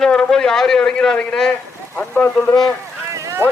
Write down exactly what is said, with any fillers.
வரும்போது யாரும் இறங்கிடாதீங்கன்னு அன்பா சொல்றேன்.